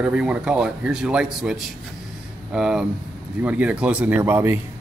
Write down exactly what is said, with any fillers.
whatever you want to call it. Here's your light switch. Um, if you want to get it close in there, Bobby.